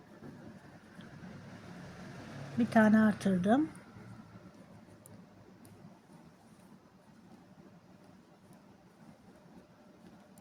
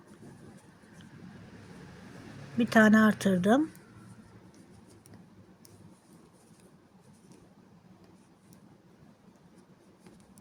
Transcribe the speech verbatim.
Bir tane artırdım.